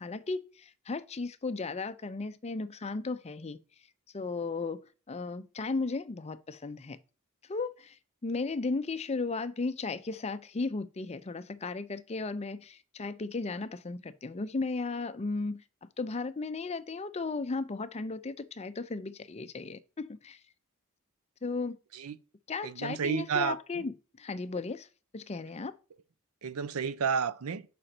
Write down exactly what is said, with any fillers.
हालाँकि हर चीज़ को ज़्यादा करने में नुकसान तो है ही। सो अ, चाय मुझे बहुत पसंद है। तो मेरे दिन की शुरुआत भी चाय के साथ ही होती है, थोड़ा-सा कार्य करके और मैं चाय पी के जाना पसंद करती हूँ क्योंकि मैं यहाँ उम, अब तो भारत में नहीं रहती हूँ, तो यहाँ बहुत ठंड होती है, तो चाय तो फिर भी चाहिए ही चाहिए। तो जी, क्या एकदम चाय सही पीने कहा से आपके आपने। हाँ जी, बोलिए, कुछ कह रहे हैं आप? एकदम सही कहा आपने